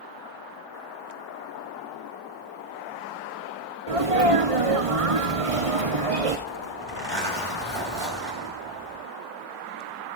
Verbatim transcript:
(no speech)